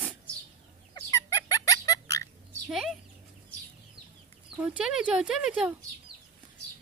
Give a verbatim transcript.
हैं? चले जाओ चले जाओ।